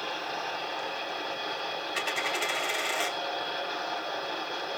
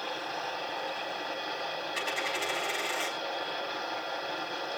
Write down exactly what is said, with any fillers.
(no speech)